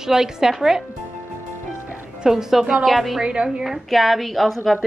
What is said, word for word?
like separate. So Sophie, got Gabby, Fredo here. Gabby also got